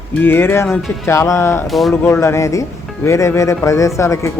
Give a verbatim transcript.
ఈ ఏరియా నుంచి చాలా రోల్డ్ గోల్డ్ అనేది వేరే వేరే ప్రదేశాలకి